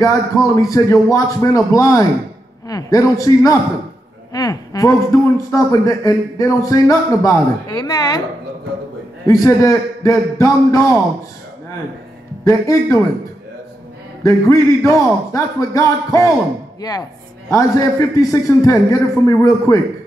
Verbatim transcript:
God called him, he said, your watchmen are blind. Mm. They don't see nothing. Mm. Mm. Folks doing stuff and they, and they don't say nothing about it. Amen. He said they're, they're dumb dogs. Amen. They're ignorant. Yes. They're greedy dogs. That's what God called them. Yes. Isaiah fifty-six and ten. Get it for me real quick.